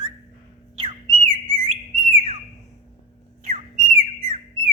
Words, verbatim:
(no speech)